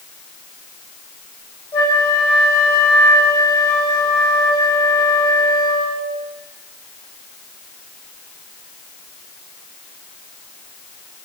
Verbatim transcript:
(no speech)